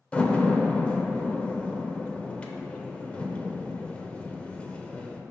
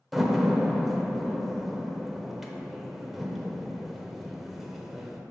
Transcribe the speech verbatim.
(no speech)